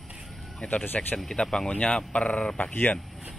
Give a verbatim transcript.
Metode section kita bangunnya per bagian.